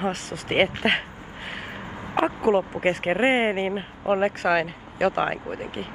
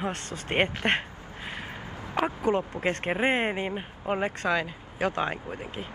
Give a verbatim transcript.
Hassusti, että akku loppu kesken reenin. Onneksi sain jotain kuitenkin